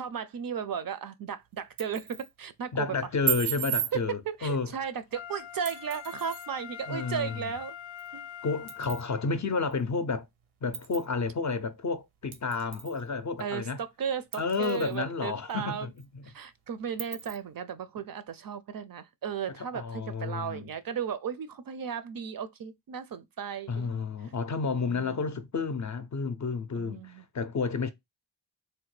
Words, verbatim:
ชอบมาที่นี่บ่อยๆก็ดักดักเจอน่ากลัวไปดักเจอใช่ไหมดักเจอเออใช่ดักเจออุ้ยเจออีกแล้วครับมาอีกทีก็อุ้ยเจออีกแล้วกูเขาเขาจะไม่คิดว่าเราเป็นพวกแบบแบบพวกอะไรพวกอะไรแบบพวกติดตามพวกอะไรพวกแบบอะไรนะสต็อกเกอร์สต็อกเกอร์แบบนั้นหรอก็ไม่แน่ใจเหมือนกันแต่บางคนก็อาจจะชอบก็ได้นะเออถ้าแบบถ้าอย่างเป็นเราอย่างเงี้ยก็ดูแบบโอ๊ยมีความพยายามดีโอเคน่าสนใจอ๋อถ้ามองมุมนั้นเราก็รู้สึกปลื้มนะปลื้มปลื้มปลื้มแต่กลัวจะไม่